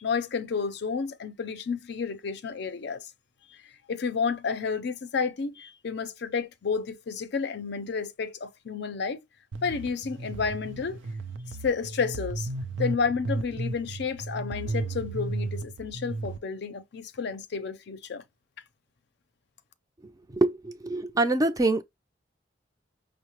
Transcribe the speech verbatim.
noise control zones, and pollution free recreational areas. If we want a healthy society, we must protect both the physical and mental aspects of human life by reducing environmental s- stressors. The environment we live in shapes our mindset, so improving it is essential for building a peaceful and stable future. Another thing